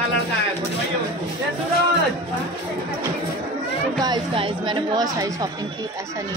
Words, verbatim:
लड़का है तो गाइस गाइस मैंने बहुत सारी शॉपिंग की, ऐसा नहीं